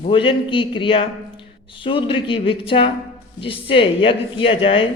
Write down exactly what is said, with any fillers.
भोजन की क्रिया, शूद्र की भिक्षा जिससे यज्ञ किया जाए,